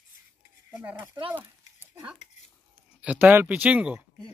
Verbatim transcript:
Que me arrastraba. Ajá. ¿Este es el pichingo? Sí.